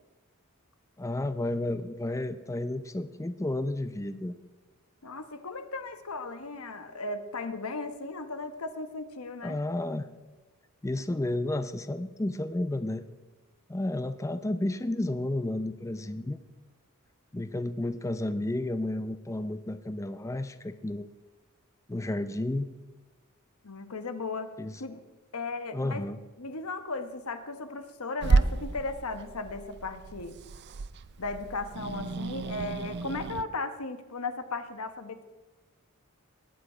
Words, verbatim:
Ah, vai, vai, vai, tá indo pro seu quinto ano de vida. Nossa, e como é que tá na escolinha? É, tá indo bem assim? Ela tá na educação infantil, né? Ah, isso mesmo. Nossa, sabe tudo, você lembra, né? Ah, ela tá, tá bem felizona lá no prezinho, brincando com muito com as amigas. Amanhã eu vou pular muito na cama elástica aqui no, no jardim. Uma coisa boa. Isso. Me- é, mas Aham. me diz uma coisa, você sabe que eu sou professora, né? Eu fico interessada em saber essa parte da educação, assim. É, como é que ela tá, assim, tipo, nessa parte da alfabetização?